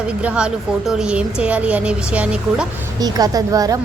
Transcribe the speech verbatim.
విగ్రహాలు, ఫోటోలు ఏం చేయాలి అనే విషయాన్ని కూడా ఈ కథ ద్వారా